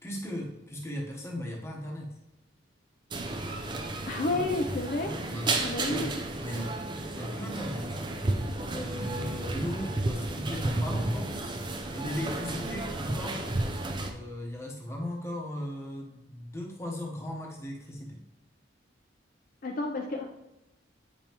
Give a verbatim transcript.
Puisque, puisqu'il n'y a personne, bah, il n'y a pas Internet. Oui, c'est vrai. Euh, il reste vraiment encore euh, deux trois heures grand max d'électricité. Attends, parce que